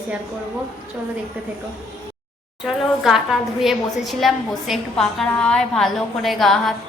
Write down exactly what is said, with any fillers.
Share করবো, চলো দেখতে থেকো। চলো গাটা ধুয়ে বসেছিলাম, বসে একটু পাখার হাওয়ায় ভালো করে গা হাত